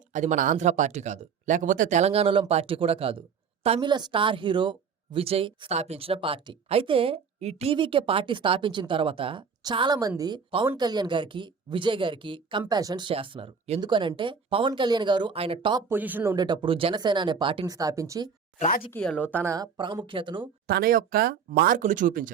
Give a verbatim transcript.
అది మన ఆంధ్ర పార్టీ కాదు, లేకపోతే తెలంగాణలో పార్టీ కూడా కాదు, తమిళ స్టార్ హీరో విజయ్ స్థాపించిన పార్టీ. అయితే ఈ టీవీకే పార్టీ స్థాపించిన తర్వాత చాలా మంది పవన్ కళ్యాణ్ గారికి విజయ్ గారికి కంపారిజన్స్ చేస్తున్నారు. ఎందుకనంటే పవన్ కళ్యాణ్ గారు ఆయన టాప్ పొజిషన్ లో ఉండేటప్పుడు జనసేన అనే పార్టీని స్థాపించి రాజకీయాల్లో తన ప్రాముఖ్యతను, తన యొక్క మార్కును చూపించారు.